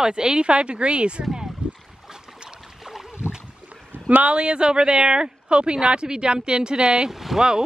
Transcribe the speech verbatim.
Oh, it's eighty-five degrees. Molly is over there, hoping not to be dumped in today. Whoa.